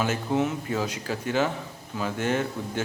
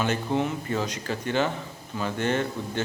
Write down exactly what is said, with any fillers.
আসসালামু আলাইকুম প্রিয় শিক্ষার্থীরা, তোমাদের উদ্দেশ্য